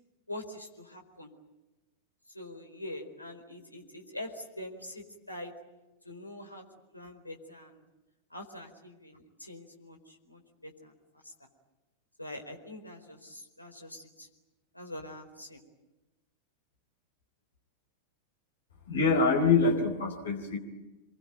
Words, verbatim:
what is to happen. So yeah, and it, it, it helps them sit tight to know how to plan better and how to achieve it, things much, much better and faster. So I, I think that's just that's just it. That's what I have to say. Yeah, I really like your perspective.